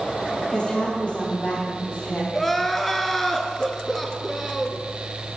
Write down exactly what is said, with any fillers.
His hat was on the back of his head.